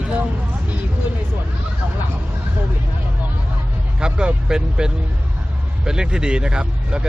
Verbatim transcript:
เริ่มดีขึ้นในส่วนของหลังโควิดนะครับครับก็เป็นเป็นเป็นเรื่องที่ดีนะครับแล้วก็